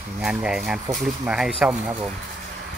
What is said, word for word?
งานใหญ่งานฟกลิฟต์มาให้ซ่อมครับผม